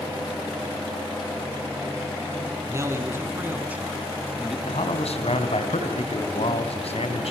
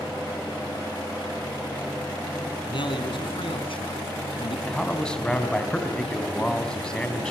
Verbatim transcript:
Now they use a trail. The tunnel was surrounded by perpendicular walls of sand and